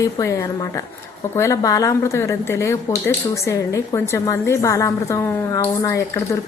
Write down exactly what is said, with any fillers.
అయిపోయాయి అనమాట. ఒకవేళ బాలామృతం ఎవరైనా తెలియకపోతే చూసేయండి. కొంచెం మంది బాలామృతం అవునా ఎక్కడ దొరికి